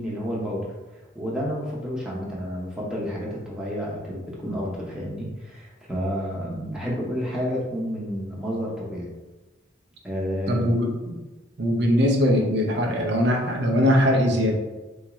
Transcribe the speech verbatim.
اللي هو الpower وده أنا ما بافضّلوش عامةً، أنا بافضّل الحاجات الطبيعية بت بتكون أفضل فاهمني؟ فباحب كل حاجة تكون من مصدر طبيعي. طب آآ وب وبالنسبة لل للحرق لو أنا لو أنا حرقي زيادة؟